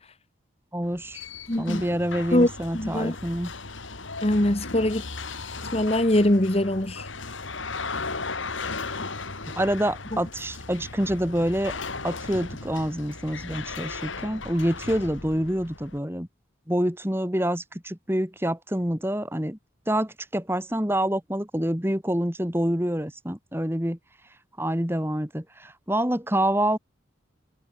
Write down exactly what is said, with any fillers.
Olur. Onu bir ara vereyim sana tarifini. Aynen, spora gitmeden yerim, güzel olur. Arada atış, acıkınca da böyle atıyorduk ağzımızdan önceden çalışırken. O yetiyordu da doyuruyordu da böyle. Boyutunu biraz küçük büyük yaptın mı da hani daha küçük yaparsan daha lokmalık oluyor. Büyük olunca doyuruyor resmen. Öyle bir hali de vardı. Valla kahvaltı